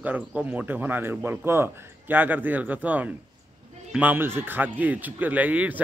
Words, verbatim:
कर को मोटे होना निर्बल को क्या करती है तो मामूली से खाद की चिपके ले